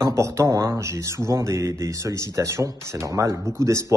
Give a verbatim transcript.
important, hein. J'ai souvent des, des sollicitations, c'est normal, beaucoup d'espoir.